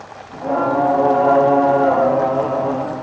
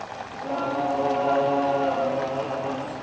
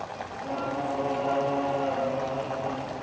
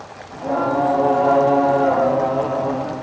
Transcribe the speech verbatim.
(no speech)